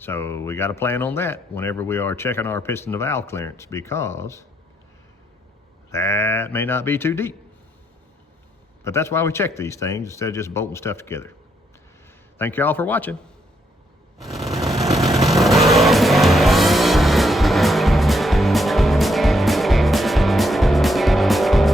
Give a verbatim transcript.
So we got to plan on that whenever we are checking our piston to valve clearance, because that may not be too deep. But that's why we check these things instead of just bolting stuff together. Thank you all for watching.